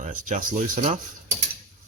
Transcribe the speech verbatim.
That's just loose enough.